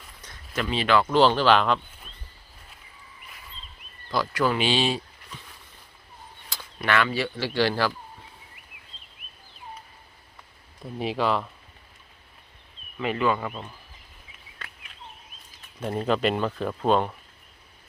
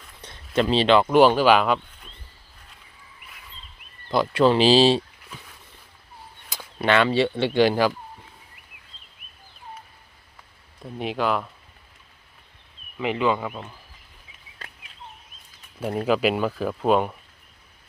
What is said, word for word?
จะมีดอกร่วงหรือเปล่าครับเพราะช่วงนี้น้ำเยอะเหลือเกินครับต้นนี้ก็ไม่ร่วงครับผมด้านนี้ก็เป็นมะเขือพวง